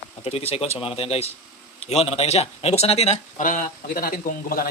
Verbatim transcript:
After twenty seconds, mamamatay yan guys. Yun, namatay na siya. Ngayon buksan natin ha, para makita natin kung gumagana.